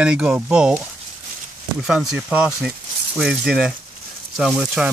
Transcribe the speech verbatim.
Any good, but we fancy a parsnip with dinner, so I'm going to try and